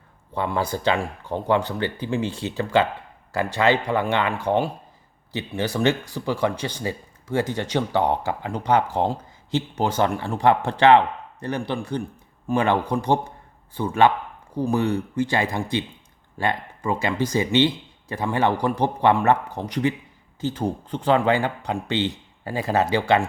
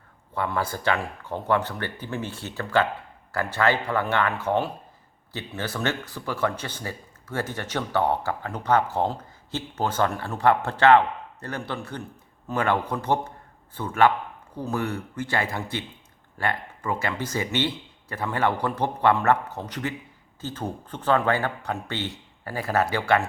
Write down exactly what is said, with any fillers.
ความมหัศจรรย์ของความสำเร็จที่ไม่มีขีดจำกัดการใช้พลังงานของจิตเหนือสำนึก Super Consciousness เพื่อที่จะเชื่อมต่อกับอนุภาพของฮิกโบซอนอนุภาพพระเจ้าได้เริ่มต้นขึ้นเมื่อเราค้นพบสูตรลับคู่มือวิจัยทางจิตและโปรแกรมพิเศษนี้จะทำให้เราค้นพบความลับของชีวิตที่ถูกซุกซ่อนไว้นับพันปีและในขณะเดียวกัน